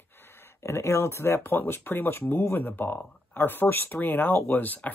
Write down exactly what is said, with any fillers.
And Allen, to that point, was pretty much moving the ball. Our first three and out was, I